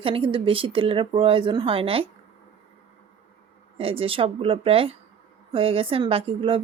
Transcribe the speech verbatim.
এখানে কিন্তু বেশি তেলের প্রয়োজন হয় নাই। এই যে সবগুলো প্রায় হয়ে গেছে, আমি বাকিগুলো